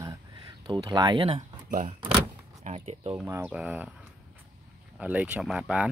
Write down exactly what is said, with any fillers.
thu thay á nè bà ai tiện tôn mau cả lấy trong bát bán